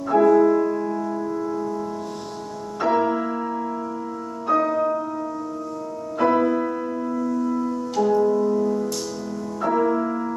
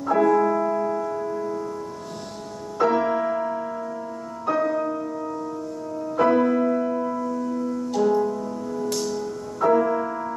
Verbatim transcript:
(no speech)